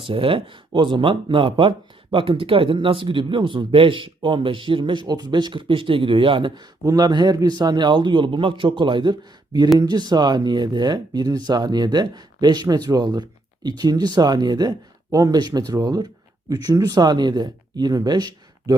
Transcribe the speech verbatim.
ise o zaman ne yapar? Bakın dikkat edin nasıl gidiyor biliyor musunuz? beş, on beş, yirmi beş, otuz beş, kırk beş diye gidiyor. Yani bunların her bir saniye aldığı yolu bulmak çok kolaydır. Birinci saniyede, birinci saniyede beş metre alır. İkinci saniyede on beş metre alır. Üçüncü saniyede yirmi beş.